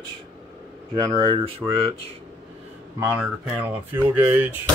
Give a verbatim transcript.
generator switch, monitor panel and fuel gauge.